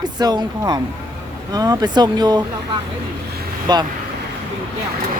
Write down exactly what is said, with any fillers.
ไปส่งพร้อมอ๋อไปส่งอยู่เราบังได้ดิบ่อยู่แก้วอยู่